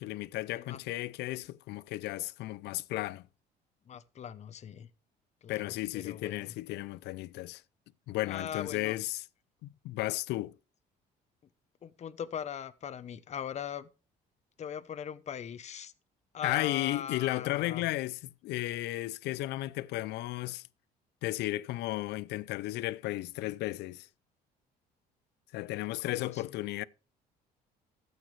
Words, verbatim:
Y limita ya con Ah, Chequia, esto como que ya es como más plano. más plano, sí, Pero claro, sí, sí, sí pero tiene, bueno. sí tiene montañitas. Bueno, Ah, bueno, entonces vas tú. un punto para, para mí. Ahora te voy a poner un país. Ah, y, y la otra regla Ah, es, es que solamente podemos decir como intentar decir el país tres veces. O sea, tenemos tres ¿cómo es? oportunidades.